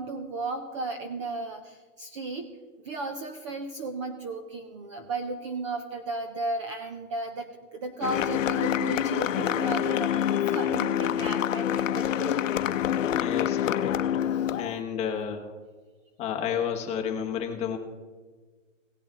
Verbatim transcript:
to walk uh, in the street, we also felt so much joking by looking after the other, and uh, that the cow generally reaching too far looking at. What do you think? Yes, and uh, uh, I was uh, remembering the